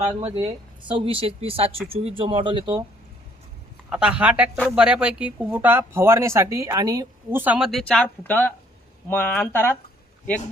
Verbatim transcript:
मध्ये सव्वीस H P सातशे चोवीस जो मॉडेल येतो। आता हा ट्रॅक्टर बऱ्यापैकी कुबुटा फवारणीसाठी आणि ऊसामध्ये चार फुटा अंतरात एक